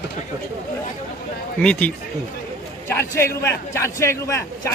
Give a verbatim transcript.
मेथी चारशे एक रुपया चारशे एक रुपया